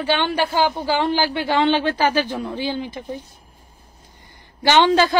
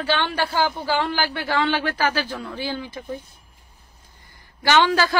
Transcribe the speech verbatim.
Gown দেখা আপু, gown লাগবে, গাউন লাগবে তাদের জন্য। রিয়েলমিটা কই? গাউন দেখা